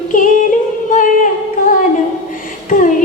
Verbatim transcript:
കേലും മഴക്കാലം